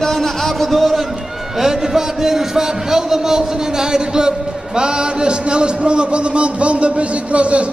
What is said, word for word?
Naar Apeldoorn, de vaartdeelers van Geldermalsen en de Heideclub. Maar de snelle sprongen van de man van de Business Crosses